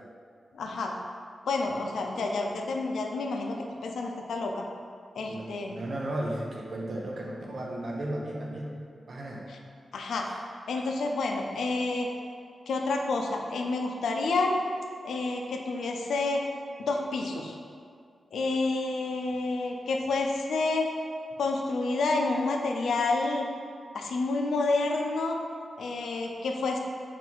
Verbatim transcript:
Ajá. Bueno, o sea, ya, ya, ya, te- ya me imagino que estás pensando, esta está loca. No, Este, no, no, no, y el que cuento es lo que no tengo, más, más bien, más bien, más bien. Más adelante. ajá. Entonces, bueno, eh, ¿qué otra cosa? Eh, me gustaría eh, que tuviese dos pisos, eh, que fuese construida en un material así muy moderno, eh, que fuese